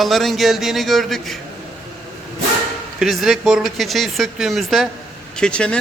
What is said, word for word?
Ların geldiğini gördük. Priz direkt borulu keçeyi söktüğümüzde keçenin